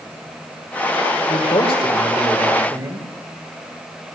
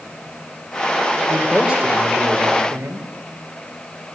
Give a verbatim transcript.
We post the audio document.